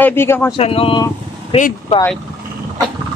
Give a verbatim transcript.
Kaibigan ko siya nung grade five.